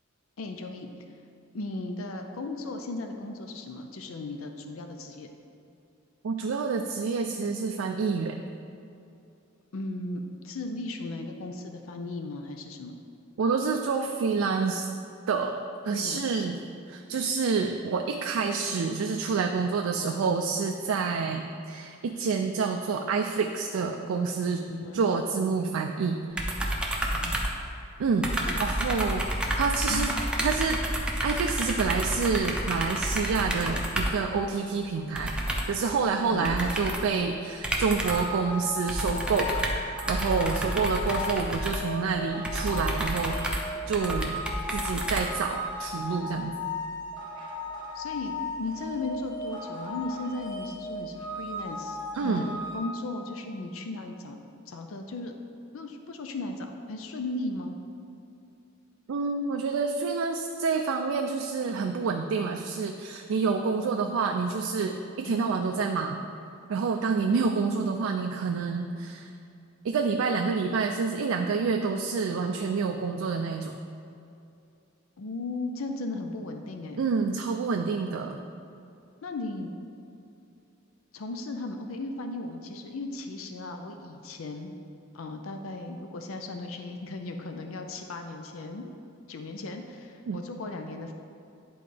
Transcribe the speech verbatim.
哎，Joey，你的工作现在的工作是什么？就是你的主要的职业。我主要的职业其实是翻译员，嗯，是隶属哪个公司的翻译吗？还是什么我都是做 freelance 的。可？freelance？是，就是我一开始就是出来工作的时候是在一间叫做 iFlix 的公司做字幕翻译。嗯，然后它其实它是 iFlix 是本来是马来西亚的一个 O T T 平台，可是后来后来它就被中国公司收购了，然后收购了过后，我就从那里出来，然后就自己在找出路这样子。所以你在那边做多久？然后你现在你是说你是 freelance，你的嗯，工作就是你去哪里找找的，就是不不说去哪里找，还顺利吗？嗯，我觉得 freelance 这一方面就是很不稳定嘛，就是你有工作的话，你就是一天到晚都在忙，然后当你没有工作的话，你可能一个礼拜、两个礼拜，甚至一两个月都是完全没有工作的那种。哦，这样真的很不稳定哎。嗯，超不稳定的。那你从事他们 OK，因为翻译我们其实因为其实啊，我以前啊、呃大概如果现在算回去，应该有可能要七八年前、九年前，我做过两年的